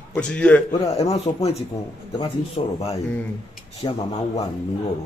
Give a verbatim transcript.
ó ti yẹ. ó dà ẹ máa sọ pọ́ìntì kan tẹ bá ti ń sọ̀rọ̀ báyìí ṣé àmà máa ń wà nínú ọ̀rọ̀